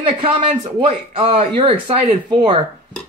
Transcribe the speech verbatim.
in the comments what uh, you're excited for.